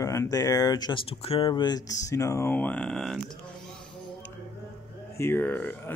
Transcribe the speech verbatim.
and there just to curve it, you know, and here